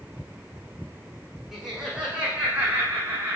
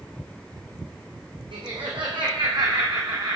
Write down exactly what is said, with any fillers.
(no speech)